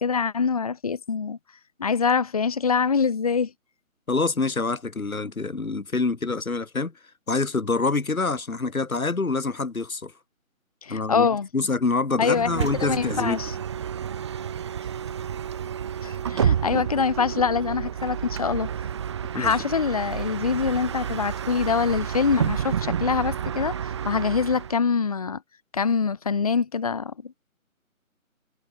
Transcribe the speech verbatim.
كده عنه واعرفي اسمه. عايزة اعرف يعني شكلها عامل ازاي. خلاص ماشي، هبعت لك ال- انت- الفيلم كده واسامي الافلام، وعايزك تتدربي كده عشان احنا كده تعادل ولازم حد يخسر. انا اه. فلوسك النهارده ايوه اتغدى احنا وانت كده ما لازم تعزميني. ينفعش. ايوه كده ما ينفعش، لا لازم انا هكسبك ان شاء الله. ماشي. هشوف ال- الفيديو اللي انت هتبعتهولي ده ولا الفيلم، هشوف شكلها بس كده، وهجهز لك كام كام فنان كده